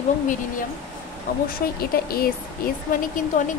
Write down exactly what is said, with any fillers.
এবং বেরিলিয়াম। অবশ্যই এটা এস এস মানে কিন্তু অনেক